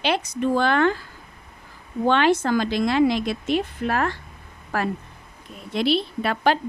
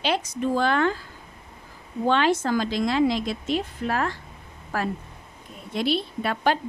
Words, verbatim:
X dua, Y sama dengan negatif delapan. Oke, jadi dapat